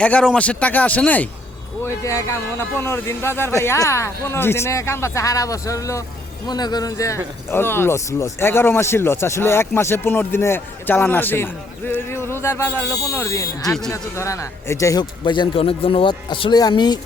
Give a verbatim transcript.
এগারো মাসের টাকা আসে নাই? ওই যে কাম না পনেরো দিন বাজার ভাইয়া, পনেরো দিনে কাম পাচ্ছে সারা বছর হলো মনে করুন যে লস লস এগারো মাসের লস। আসলে এক মাসে পনেরো দিনে চালান আসে না, রোজার বাজার হলো পনেরো দিন। জি জি ধরা না। এই যাই হোক ভাইজানকে অনেক ধন্যবাদ। আসলে আমি